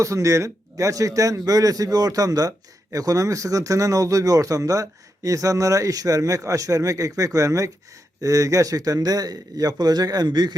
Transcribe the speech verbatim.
olsun diyelim. Gerçekten böylesi bir ortamda, ekonomik sıkıntının olduğu bir ortamda insanlara iş vermek, aş vermek, ekmek vermek e, gerçekten de yapılacak en büyük